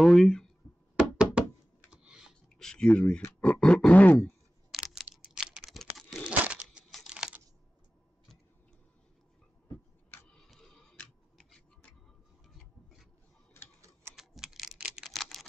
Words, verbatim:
Excuse me.